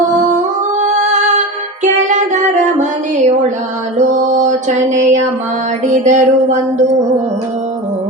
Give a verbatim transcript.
ಕೆಳದರ ಮನೆಯೊಳಾಲೋಚನೆಯ ಮಾಡಿದರು ಒಂದು